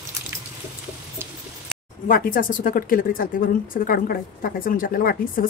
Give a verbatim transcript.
वाटीचं असं सुद्धा कट केलं तरी चालते, वरून सगळं काढून काढायचं टाकायचं म्हणजे आपल्याला वाटी सहज